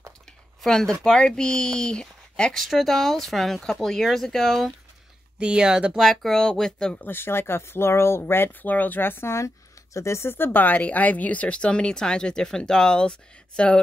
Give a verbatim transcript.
from the Barbie Extra dolls from a couple of years ago. The uh, the black girl with the, she like a floral, red floral dress on. So this is the body. I've used her so many times with different dolls. So